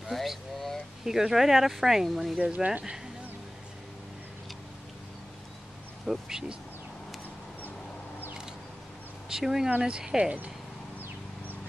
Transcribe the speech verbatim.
Right, Roy? He goes right out of frame when he does that. Oops, she's chewing on his head.